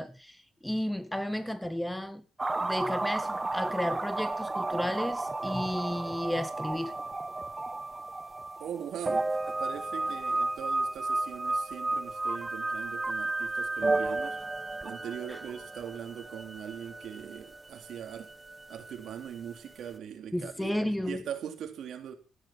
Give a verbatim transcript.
Y a mí me encantaría dedicarme a eso, a crear proyectos culturales y a escribir. Oh, wow. Me parece que en todas estas sesiones siempre me estoy encontrando con artistas colombianos. La anterior vez estaba hablando con alguien que hacía arte, arte urbano y música de, de ¿En serio? Y está justo estudiando